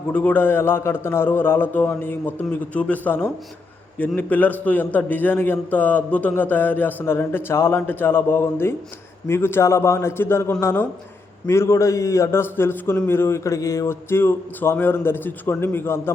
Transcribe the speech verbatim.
గుడి కూడా ఎలా కడుతున్నారు రాళ్ళతో అని మొత్తం మీకు చూపిస్తాను. ఎన్ని పిల్లర్స్తో ఎంత డిజైన్కి ఎంత అద్భుతంగా తయారు చేస్తున్నారంటే చాలా అంటే చాలా బాగుంది. మీకు చాలా బాగా నచ్చిద్ది అనుకుంటున్నాను. మీరు కూడా ఈ అడ్రస్ తెలుసుకుని మీరు ఇక్కడికి వచ్చి స్వామివారిని దర్శించుకోండి. మీకు అంత